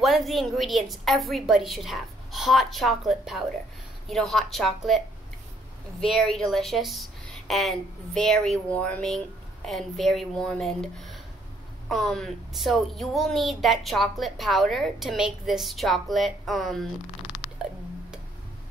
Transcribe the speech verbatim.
One of the ingredients everybody should have, hot chocolate powder. You know, hot chocolate, very delicious and very warming and very warm. And um, so you will need that chocolate powder to make this chocolate um,